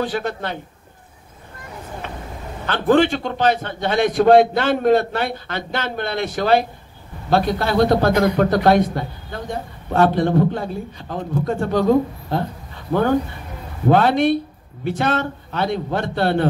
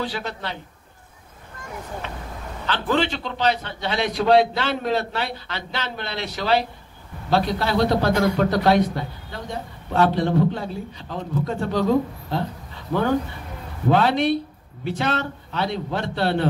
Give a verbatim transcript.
शकत नाही आणि गुरुची कृपा झाल्याशिवाय ज्ञान मिळत नाही आणि ज्ञान मिळाल्याशिवाय बाकी काय होतं पत्रात पडतं काहीच नाही. जाऊ द्या, आपल्याला भूक लागली, आपण भूकच बघू. म्हणून वाणी, विचार आणि वर्तन